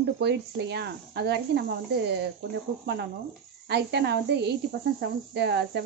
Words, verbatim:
Sound போயிடுச்சு இல்லையா, அது வரைக்கும் நம்ம வந்து கொஞ்சம் குக் பண்ணணும். அதுக்கு தான் நான் வந்து எயிட்டி பர்சன்ட் சவுண்ட்